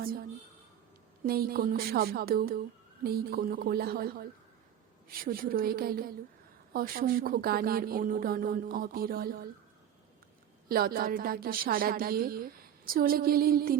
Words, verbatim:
নেই কোনো শব্দ, নেই কোনো কোলাহল, শুধু রয়ে গেল অসংখ্য গানের অনুরণন অবিরল। লতার ডাকে সাড়া দিয়ে চলে গেলেন তিনি।